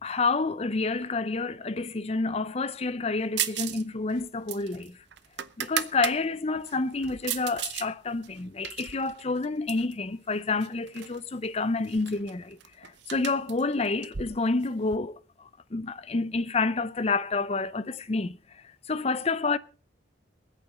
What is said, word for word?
how real career decision or first real career decision influence the whole life, because career is not something which is a short term thing. Like if you have chosen anything, for example, if you choose to become an engineer, right, so your whole life is going to go uh, in in front of the laptop, or, or the screen. So first of all,